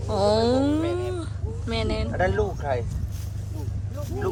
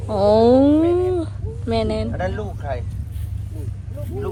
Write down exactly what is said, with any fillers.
โอ้แม่เน้นแล้วลูกใคร